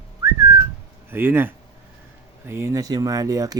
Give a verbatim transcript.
Ayun na. Ayun na si Mali Aquino.